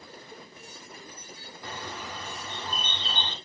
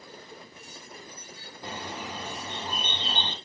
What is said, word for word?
(no speech)